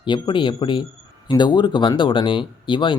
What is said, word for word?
எப்படி எப்படி இந்த ஊருக்கு வந்த உடனே இவ